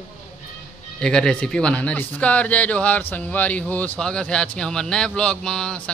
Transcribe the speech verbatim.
एक रेसिपी बनाना। नमस्कार, जय जोहार संगवारी हो, स्वागत है आज के हमारे नए ब्लॉग में।